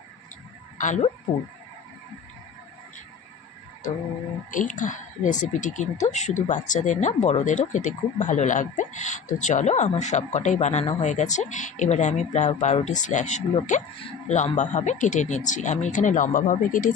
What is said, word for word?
আলুর পুর। তো এই রেসিপিটি কিন্তু শুধু বাচ্চাদের না, বড়োদেরও খেতে খুব ভালো লাগবে। তো চলো, আমার সব কটাই বানানো হয়ে গেছে। এবারে আমি পাউরুটি স্ল্যাশগুলোকে লম্বাভাবে কেটে নিচ্ছি। আমি এখানে লম্বাভাবে কেটে